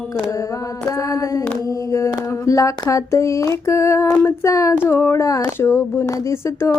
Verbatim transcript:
करवाचा धनी ग, लाखात एक आमचा जोडा शोभून दिसतो